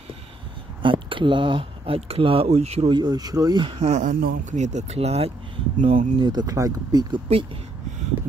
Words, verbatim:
អាចខ្លាអាចខ្លាអុយជ្រុយអុយជ្រុយហានាំគ្នាទៅខ្លាចនាំគ្នាទៅខ្លាចកពីកពី